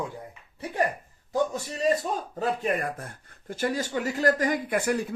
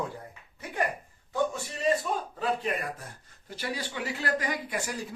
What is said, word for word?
हो जाए। ठीक है, तो उसी लिए इसको रब किया जाता है। तो चलिए इसको लिख लेते हैं कि कैसे लिखना